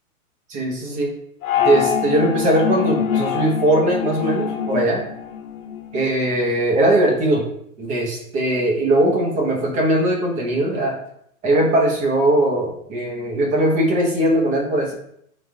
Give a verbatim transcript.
Sí, sí, sí. Este, yo lo empecé a ver cuando empezó a subir Fortnite, más o menos, por allá. Eh, era divertido. De este, y luego conforme fue cambiando de contenido, ya, ahí me pareció que yo también fui creciendo con él, pues.